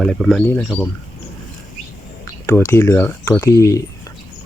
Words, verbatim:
อะไรประมาณนี้นะครับผมตัวที่เหลือตัวที่